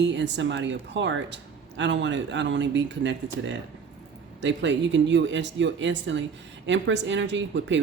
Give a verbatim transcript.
and somebody apart, I don't want to. I don't want to be connected to that. They play. You can. You. You'll instantly. Empress energy with